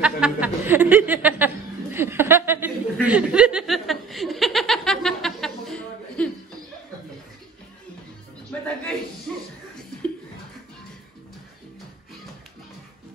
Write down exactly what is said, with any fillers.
Matagal.